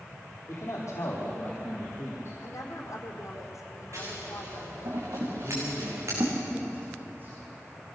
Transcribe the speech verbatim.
We cannot tell what might come between us. I never ever realized we had a problem. Maybe we just haven't noticed.